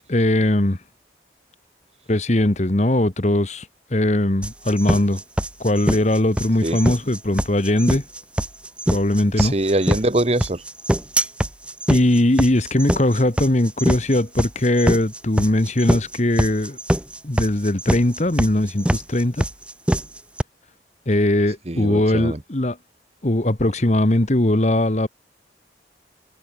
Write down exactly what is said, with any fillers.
em, presidentes, ¿no? Otros em, al mando. ¿Cuál era el otro muy Sí, famoso? De pronto Allende, probablemente no. sí, Allende podría ser. Y, y es que me causa también curiosidad porque tú mencionas que desde el treinta, mil novecientos treinta, eh, Sí, hubo el, aproximadamente. la, hu- aproximadamente hubo la, la